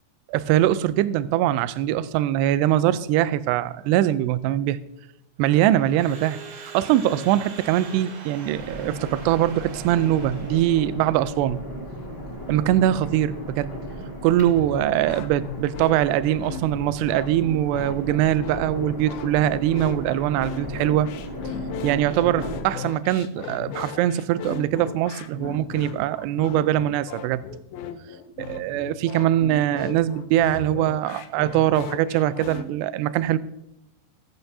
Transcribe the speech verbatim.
في الأقصر جدا طبعا، عشان دي أصلا هي ده مزار سياحي، فلازم بيبقوا مهتمين بيها. مليانة مليانة متاحف. أصلا في أسوان حتة كمان، في يعني افتكرتها برضو، حتة اسمها النوبة دي بعد أسوان. المكان ده خطير بجد. كله آه، بال- بالطابع القديم أصلا، المصري القديم، و- وجمال بقى، والبيوت كلها قديمة، والألوان على البيوت حلوة. يعني يعتبر أحسن مكان آه، حرفيا سافرته قبل كده في مصر، هو ممكن يبقى النوبة بلا منازع بجد. آه، في كمان آه، ناس بتبيع اللي هو عطارة وحاجات شبه كده. المكان حلو.